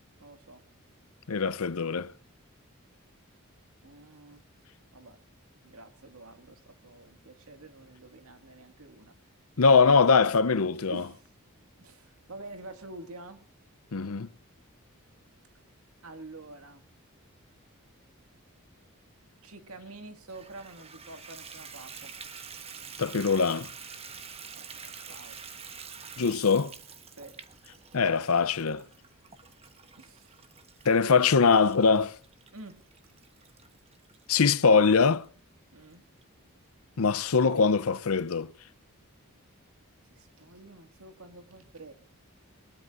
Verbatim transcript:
Non lo so. Il raffreddore. Mm, vabbè, grazie Edoardo, è stato un piacere non indovinarne neanche una. No, no, dai, fammi l'ultimo. Va bene, ti faccio l'ultima? Mhm. Allora, ci cammini sopra ma non ti porta da nessuna parte. Tapirulan. Bravo. Giusto? Sì. Eh, Era facile. Te ne faccio un'altra. Mm, Si spoglia, mm. ma solo quando fa freddo. Si spoglia ma solo quando fa freddo.